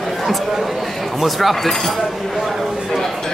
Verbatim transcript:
Almost dropped it.